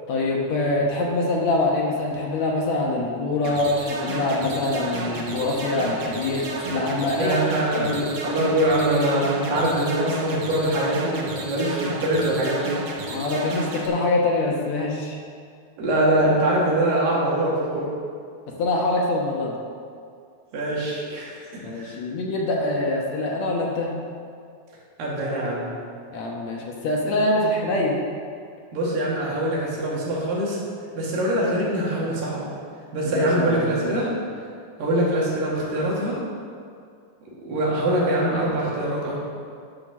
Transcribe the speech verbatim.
طيب آه، تحب مثلًا تلعب على إيه مثلًا، تحب تلعب مثلًا على الكورة، تحب تلعب مثلًا كورة كده على التليفزيون بصفة عامة، أي حاجة؟ الله يقول على أنت عارف إن أصلا الكورة دي حياتي ماليش في التاريخ والحاجات دي. آه، أنا كنت افتكرت حاجة تانية بس ماشي. لا لا أنت عارف إن أنا أعرف أضرب في الكورة. بس أنا هاحاول أكسب المرة دي. ماشي. ماشي، مين يبدأ آه، أسئلة، أنا والّا أنت؟ أبدأ أنا يا عم. يا عم ماشي، بس أسئلة يعني في الحنين. بص يا عم هحاول لك أسئلة بسيطة خالص، بس لو أنا غلبني هحاول أصعبها. بس يا عم ماشي يا هقول لك عم. الأسئلة، هقول لك الأسئلة باختياراتها، وهقول لك يا عم أربع اختيارات أهو.